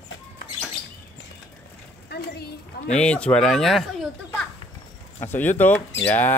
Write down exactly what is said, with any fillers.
Andri, nih juaranya masuk YouTube, Pak. Masuk YouTube, ya.